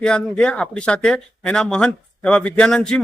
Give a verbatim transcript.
તે અંગે આપણી સાથે એના મહંત એવા વિદ્યાનંદજી